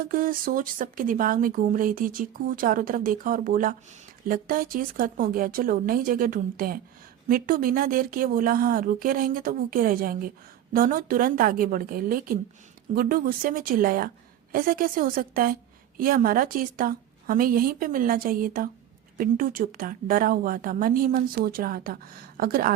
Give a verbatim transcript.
सोच सबके दिमाग में घूम रही थी। चीकू चारों तरफ देखा और बोला, लगता है चीज खत्म हो गया, चलो नई जगह ढूंढते हैं। मिट्टू बिना देर किए बोला, हाँ रुके रहेंगे तो भूखे रह जाएंगे। दोनों तुरंत आगे बढ़ गए, लेकिन गुड्डू गुस्से में चिल्लाया, ऐसा कैसे हो सकता है, ये हमारा चीज था, हमें यहीं पे मिलना चाहिए था। पिंटू चुप था, डरा हुआ था, मन ही मन सोच रहा था, अगर